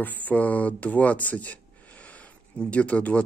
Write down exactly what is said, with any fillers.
в двадцать, где-то двадцать